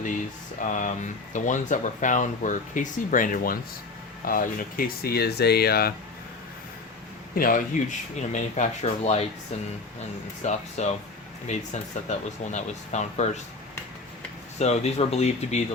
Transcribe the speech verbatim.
These um, the ones that were found were K C branded ones. Uh, you know, K C is a uh, you know a huge you know manufacturer of lights and, and stuff, so it made sense that that was the one that was found first. So these were believed to be the